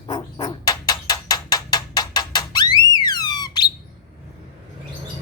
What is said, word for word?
(no speech)